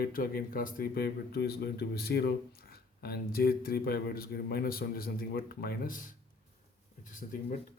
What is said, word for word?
two again cos three pi by two is going to be zero, and j three pi by two is going to be minus one, which is nothing but minus, which is nothing but